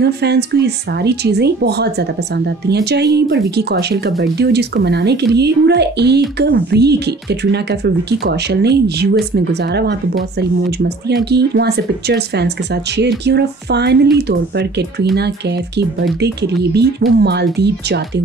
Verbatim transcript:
Fans को ये सारी चीजें बहुत ज्यादा पसंद आती हैं। चाहे यहीं पर विकी कौशल का बर्थडे हो जिसको मनाने के लिए पूरा एक वीक कैटरीना कैफ और विकी कौशल ने यूएस में गुजारा, वहाँ पे बहुत सारी मौज मस्तियां की, वहाँ से पिक्चर्स फैंस के साथ शेयर की और फाइनली तौर पर कैटरीना कैफ की बर्थडे के लिए भी वो मालदीव जाते